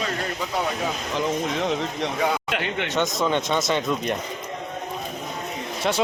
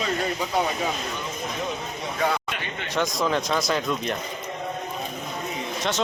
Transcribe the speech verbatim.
છસો ને છાસઠ રૂપિયા છસો